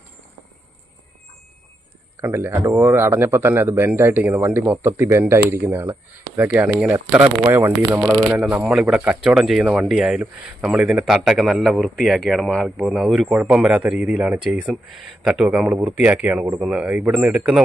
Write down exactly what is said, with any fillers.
കണ്ടില്ലേ, ആ ഡോർ അടഞ്ഞപ്പോൾ തന്നെ അത് ബെൻഡായിട്ടിരിക്കുന്നത്, വണ്ടി മൊത്തത്തിൽ ബെൻഡായിരിക്കുന്നതാണ്. ഇതൊക്കെയാണ് ഇങ്ങനെ എത്ര പോയ വണ്ടി നമ്മളതുപോലെ തന്നെ നമ്മളിവിടെ കച്ചവടം ചെയ്യുന്ന വണ്ടിയായാലും നമ്മളിതിൻ്റെ തട്ടൊക്കെ നല്ല വൃത്തിയാക്കിയാണ് മാറി പോകുന്നത്. അതൊരു കുഴപ്പം വരാത്ത രീതിയിലാണ് ചേസും തട്ടുമൊക്കെ നമ്മൾ വൃത്തിയാക്കിയാണ് കൊടുക്കുന്നത്. ഇവിടുന്ന് എടുക്കുന്ന